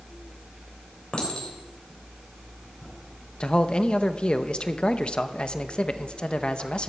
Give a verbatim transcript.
To hold any other view is to regard yourself as an exhibit instead of as a messenger.